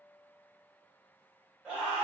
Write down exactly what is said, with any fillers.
(no speech)